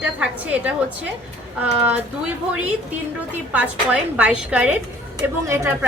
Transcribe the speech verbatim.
এটা থাকছে, এটা হচ্ছে দুই ভরি তিন রতি পাঁচ পয়েন্ট বাইশ ক্যারেট এবং এটা